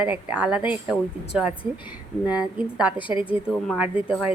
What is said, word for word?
একটা আলাদাই একটা ঐতিহ্য আছে, কিন্তু তাঁতের শাড়ি যেহেতু মার দিতে হয়